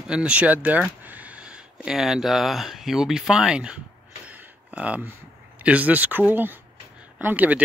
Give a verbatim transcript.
in the shed there, and uh, he will be fine. Um, is this cruel? I don't give a damn.